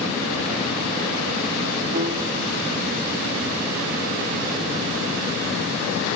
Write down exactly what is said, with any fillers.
(no speech)